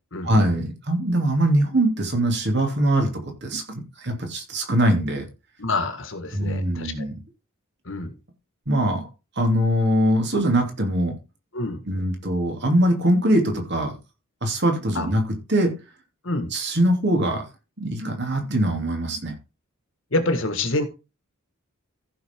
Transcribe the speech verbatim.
うん。はい。あんでもあんまり日本ってそんな芝生のあるとこってすくやっぱちょっと少ないんで、まあ、そうでうーすね、確かん。に。うん。まあ、あの、そうじゃなくても、うん。うんと、あんまりコンクリートとかアスファルトじゃあ、なくて、うん。土の方がいいかなっていうのは思いますね。やっぱりその自然